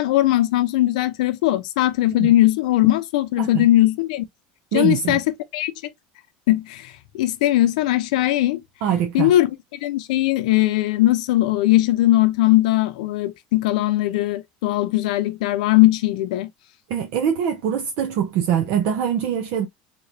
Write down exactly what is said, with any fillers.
orman, Samsun güzel tarafı o. Sağ tarafa dönüyorsun orman, sol tarafa dönüyorsun değil. Ne Canın güzel. isterse tepeye çık. İstemiyorsan aşağıya in. Harika. Bilmiyorum İzmir'in şeyi e, nasıl o yaşadığın ortamda o, piknik alanları, doğal güzellikler var mı Çiğli'de? E, Evet evet, burası da çok güzel. E, Daha önce yaşadığım